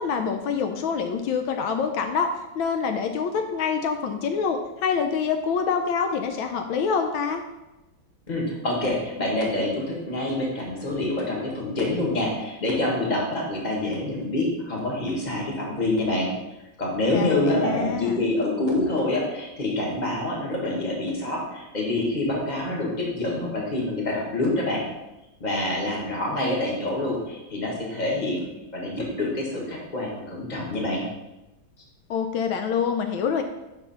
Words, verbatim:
mà một phải dùng số liệu chưa có rõ bối cảnh đó, nên là để chú thích ngay trong phần chính luôn, hay là ghi ở cuối báo cáo thì nó sẽ hợp lý hơn ta? Ừm, ok, bạn nên để chú thích ngay bên cạnh số liệu ở trong cái phần chính luôn nha, để cho người đọc đó, người ta dễ nhận biết, không có hiểu sai cái phạm vi nha bạn. Còn nếu Ra như á vậy là bạn chỉ à. ghi ở cuối thôi á, thì cảnh báo á, nó rất là dễ bị sót, tại vì khi báo cáo nó được trích dẫn hoặc là khi mà người ta đọc lướt đó bạn, và làm rõ ngay ở tại chỗ luôn, thì nó sẽ thể hiện và nó giúp được cái sự khách quan và cẩn trọng nha bạn. Ok bạn luôn, mình hiểu rồi.